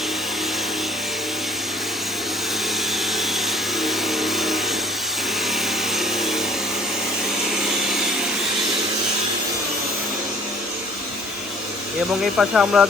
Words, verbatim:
এবং এই পাশে আমরা